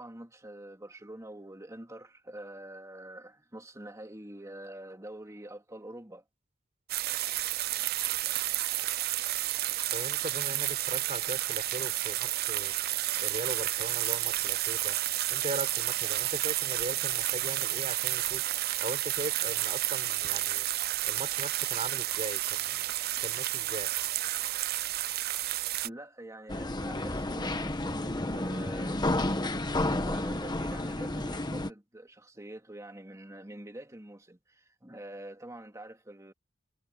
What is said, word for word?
طبعا ماتش برشلونة والإنتر نص النهائي دوري أبطال أوروبا. طب انت بما انك اتفرجت على الكاس الاخير وفي ماتش الريال وبرشلونة اللي هو الماتش الاخير ده، انت ايه رايك في الماتش ده؟ انت شايف ان الريال كان محتاج يعمل ايه عشان يفوز؟ او انت شايف ان اصلا يعني الماتش نفسه كان عامل ازاي؟ كان كان ماشي ازاي؟ لا يعني شخصيته يعني من من بداية الموسم. آه طبعا انت عارف